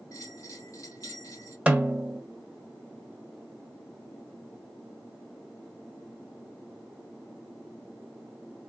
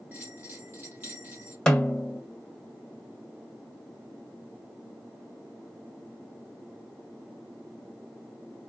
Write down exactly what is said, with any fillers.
(no speech)